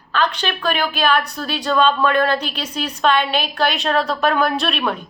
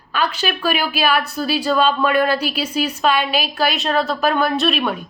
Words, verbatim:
આક્ષેપ કર્યો કે આજ સુધી જવાબ મળ્યો નથી કે સીઝફાયરને કઈ શરતો પર મંજૂરી મળી।